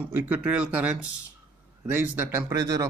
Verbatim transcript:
equatorial currents raise the temperature of